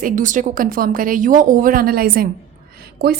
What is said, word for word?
एक दूसरे को कंफर्म करें. You are over analysing. कोई